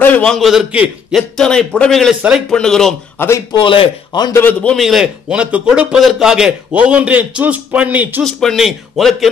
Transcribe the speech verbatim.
புடவை வாங்குவதற்கு எத்தனை புடவைகளை செலக்ட் பண்ணுகிறோம். அதை போல ஆண்டவர் பூமியிலே உனக்கு கொடுப்பதற்காக ஒவ்வொன்றையும் சூஸ் பண்ணி சூஸ் பண்ணி உனக்கு